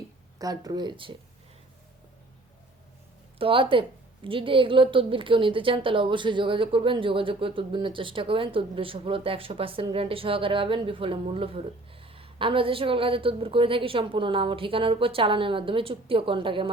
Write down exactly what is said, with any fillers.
কাট রয়েছে। তো অতএব যদি এগুলো তদবির কেউ নিতে চান তাহলে অবশ্যই যোগাযোগ করবেন, যোগাযোগ করে তদবির নেওয়ার চেষ্টা করবেন। তদবিরের সফলতা একশো পার্সেন্ট গ্যারান্টি সহকারে পাবেন, বিফলে মূল্য ফেরত। আমরা যে সকল কাজে তদবির করে থাকি সম্পূর্ণ নাম ও ঠিকানার উপর চালানের মাধ্যমে চুক্তি ও কন্ট্রাক্টের